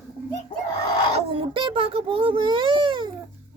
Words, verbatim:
அவன் முட்டையை பார்க்க போகுது.